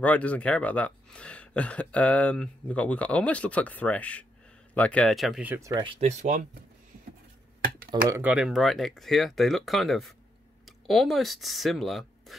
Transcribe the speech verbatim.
Riot doesn't care about that. um, we've got, we've got, almost looks like Thresh. Like a uh, Championship Thresh. This one. I got him right next here. They look kind of almost similar.